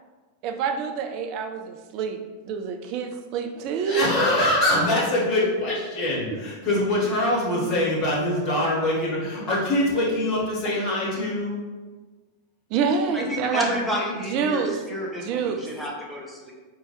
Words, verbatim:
If I do the eight hours of sleep, do the kids sleep too? That's a good question. Because what Charles was saying about his daughter waking up, are kids waking you up to say hi to? Yes. I think everybody in your sphere of influence should have to go to sleep.